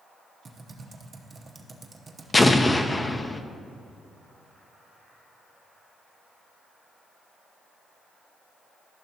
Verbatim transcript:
(no speech)